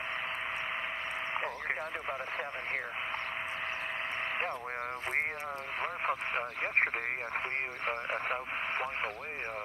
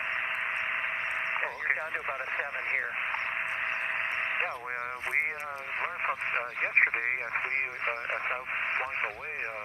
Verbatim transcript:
Oh, okay. You're down to about a seven here. Yeah, we, uh, we uh, learned from uh, yesterday as we uh, as I was flying away. Uh,